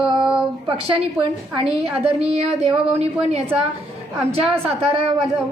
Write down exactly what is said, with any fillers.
पक्षांनी पण आणि आदरणीय देवाभाऊंनी पण याचा आमच्या सातारा